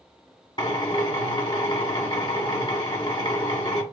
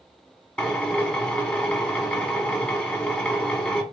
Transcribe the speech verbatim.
(no speech)